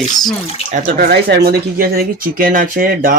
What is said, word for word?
এতটা রাইস, এর মধ্যে কি কি আছে দেখি, চিকেন আছে, ডাল